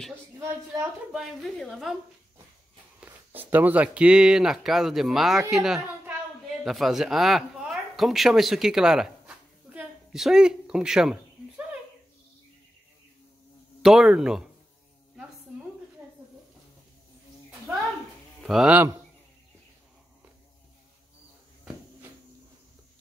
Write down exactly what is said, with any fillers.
Vai tirar outro banho, viu, Vila? Vamos? Estamos aqui na casa de máquina da fazenda. Ah, como que chama isso aqui, Clara? O quê? Isso aí, como que chama? Não sei. Torno. Nossa, nunca queria saber. Vamos! Vamos!